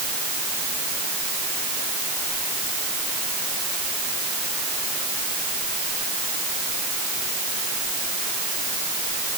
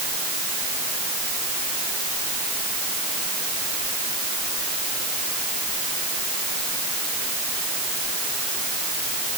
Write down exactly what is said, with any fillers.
(no speech)